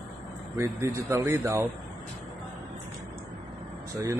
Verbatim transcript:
with digital readout. So yun